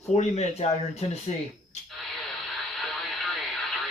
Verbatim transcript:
forty minutes out here in Tennessee.